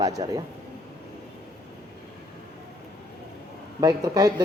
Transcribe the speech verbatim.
Belajar ya. Baik, terkait dengan